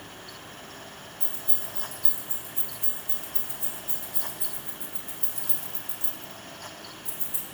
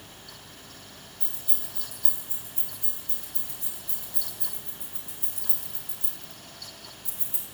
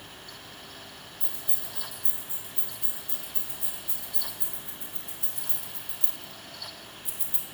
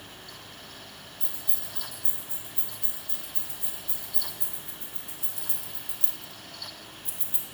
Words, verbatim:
(no speech)